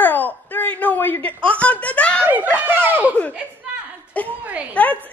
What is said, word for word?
Girl, there ain't no way you're getting. Uh uh. No! No! It's not a toy. That's